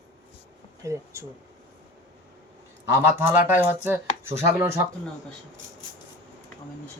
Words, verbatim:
আমার থালাটাই হচ্ছে শসাগুলো শক্ত না পাশে আমার নিচে